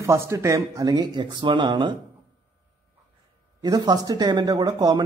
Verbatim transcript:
First term അല്ലെങ്കിൽ X one ആണ്. ഇത് ഫസ്റ്റ് ടേമിന്റെ കൂടെ കോമൺ